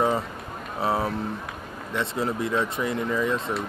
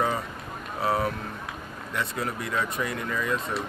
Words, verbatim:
Uh, um, that's going to be their training area, so